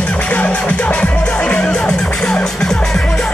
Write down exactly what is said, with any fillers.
(no speech)